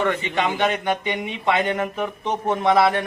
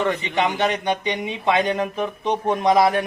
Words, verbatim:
कामगार आहेत ना, त्यांनी पाहिल्यानंतर तो फोन मला आल्यानंतर